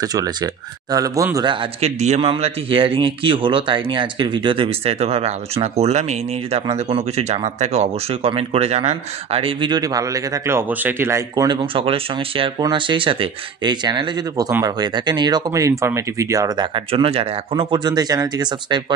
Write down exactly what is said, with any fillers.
থাকতে চলেছে। তাহলে বন্ধুরা আজকের ডিএ মামলাটি হিয়ারিংয়ে কী হলো তাই নিয়ে আজকের ভিডিওতে বিস্তারিতভাবে আলোচনা করলাম। এই নিয়ে যদি আপনাদের কোনো কিছু জানার থাকে অবশ্যই কমেন্ট করে জানান, আর এই ভিডিওটি ভালো লেগে থাকলে অবশ্যই একটি লাইক করুন এবং সকলের সঙ্গে শেয়ার করুন। আর সেই সাথে এই চ্যানেলে যদি প্রথমবার হয়ে থাকেন এই রকমের ইনফরমেটিভ ভিডিও আরও দেখার জন্য যারা এখনও পর্যন্ত এই চ্যানেলটিকে সাবস্ক্রাইব